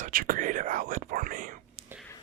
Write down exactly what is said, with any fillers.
such a creative outlet for me.